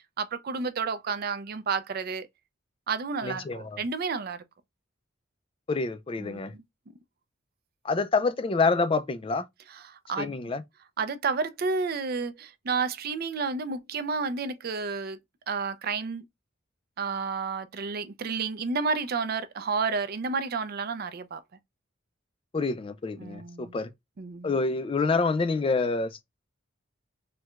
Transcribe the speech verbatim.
அப்புறம் குடும்பத்தோட உட்கார்ந்து அங்கேயும் பார்க்கிறது. அதுவும் நல்லாருக்கும். நிச்சயமா. ரெண்டுமே நல்லாருக்கும். புரியுது, புரியுதுங்க. ம். அத தவிர்த்து நீங்க வேற ஏதாவது பார்ப்பீங்களா? அத் ஸ்ட்ரீமிங்ல? அத தவிர்த்து நான் ஸ்ட்ரீமிங்ல வந்து முக்கியமா வந்து எனக்கு அ கிரைம் ஆ த்ரில்லிங் த்ரில்லிங் இந்த மாரி ஜானர், ஹாரர் இந்த மாரி ஜானர்லலாம் நெறைய பார்ப்பேன். புரியுதுங்க, புரியுதுங்க. ம். சூப்பர். ம். இவ்ளோ நேரம் வந்து நீங்க